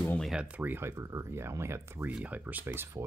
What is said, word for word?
only had three hyper, or yeah, only had three hyperspace foils.